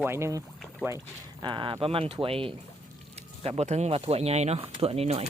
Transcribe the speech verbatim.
ถ้วยหนึ่งถ้วยอ่าประมาณถ้วยกับบะทึงว่าถ้วยใหญ่เนาะถ้วยนิดหน่อย